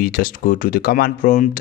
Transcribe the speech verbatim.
we just go to the command prompt